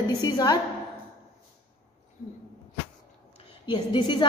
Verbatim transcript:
This is our yes, this is our